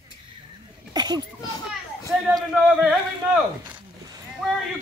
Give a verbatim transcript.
Say never know, ever, ever know. Where are you?